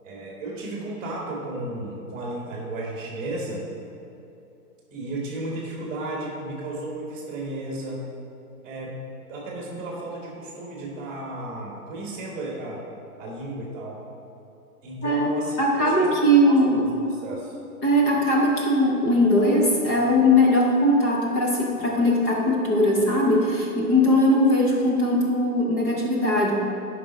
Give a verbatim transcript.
É, eu tive contato com, com a, a linguagem chinesa e eu tive muita dificuldade, me causou muita estranheza, é, até mesmo pela falta de costume de estar conhecendo a, a língua e tal. Então, assim, eu Acaba tive que dificuldades no processo. É, acaba que o, o inglês é o melhor contato para se para conectar culturas, sabe? E- Então eu não vejo com tanto negatividade.